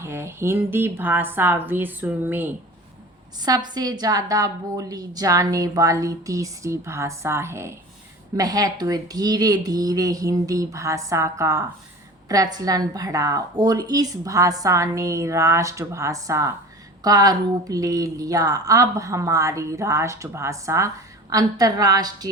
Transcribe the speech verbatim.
है? हिंदी भाषा विश्व में सबसे ज़्यादा बोली जाने वाली तीसरी भाषा है। महत्व, धीरे धीरे हिंदी भाषा का प्रचलन बढ़ा और इस भाषा ने राष्ट्रभाषा का रूप ले लिया। अब हमारी राष्ट्रभाषा अंतर्राष्ट्रीय